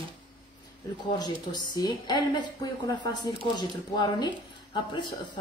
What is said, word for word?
الكورجيت aussi. Elle met pour la face ni le courgette le poireau ni après